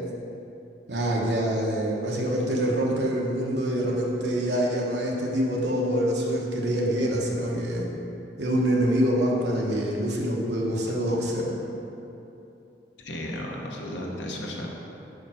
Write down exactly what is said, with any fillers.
Ah, ya, básicamente le rompe el mundo y de repente ya, ya no es este tipo todo poderoso que él creía que era, sino que es un enemigo más para que Luffy lo pueda usar como boxeo. Sí, bueno, absolutamente eso, eso.